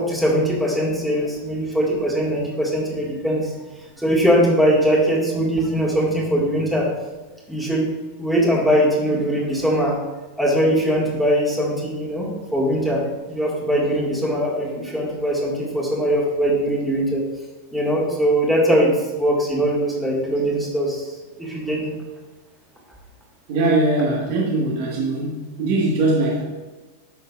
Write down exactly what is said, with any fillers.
to seventy percent sales, maybe forty percent, ninety percent, you know, depends. So if you want to buy jackets, hoodies, you know, something for the winter, you should wait and buy it, you know, during the summer. As well, if you want to buy something, you know, for winter, you have to buy during the summer. If you want to buy something for summer, you have to buy during the winter, you know. So that's how it works in almost like clothing stores, if you get me. Yeah, yeah, yeah. Thank you for that. You know, this is just like